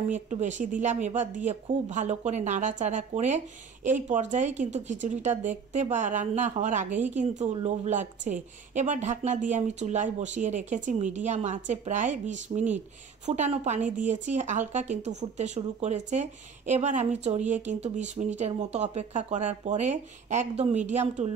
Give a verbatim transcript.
আমি একটু বেশি দিলাম। এবার দিয়ে খুব ভালো করে নাড়াচাড়া করে এই পর্যায়ে কিন্তু খিচুড়িটা দেখতে বা রান্না হওয়ার আগেই কিন্তু লোভ লাগছে। এবার ঢাকনা দিয়ে আমি চুলায় বসিয়ে রেখেছি মিডিয়াম আঁচে প্রায় বিশ মিনিট। ফুটানো পানি দিয়েছি, হালকা কিন্তু ফুটতে শুরু করেছে। এবার আমি চড়িয়ে কিন্তু বিশ মিনিটের মতো অপেক্ষা করার পরে একদম মিডিয়াম টু